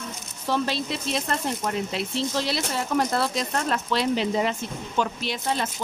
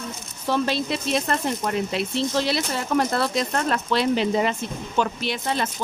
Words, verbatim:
Son veinte piezas en cuarenta y cinco. Yo les había comentado que estas las pueden vender así por pieza, las